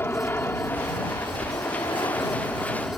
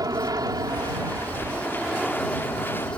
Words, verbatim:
(no speech)